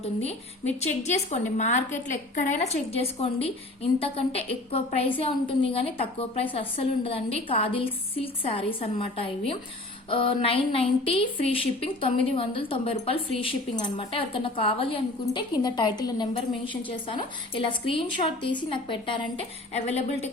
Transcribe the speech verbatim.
ఉంటుంది. మీరు చెక్ చేసుకోండి, మార్కెట్లో ఎక్కడైనా చెక్ చేసుకోండి, ఇంతకంటే ఎక్కువ ప్రైసే ఉంటుంది కానీ తక్కువ ప్రైస్ అస్సలు ఉండదండి. ఖాదీ సిల్క్ శారీస్ అనమాట ఇవి. నైన్ నైన్టీ ఫ్రీ షిప్పింగ్, తొమ్మిది వందల తొంభై రూపాయలు ఫ్రీ షిప్పింగ్ అనమాట. ఎవరికైనా కావాలి అనుకుంటే కింద టైటిల్ నెంబర్ మెన్షన్ చేస్తాను, ఇలా స్క్రీన్ షాట్ తీసి నాకు పెట్టారంటే అవైలబిలిటీ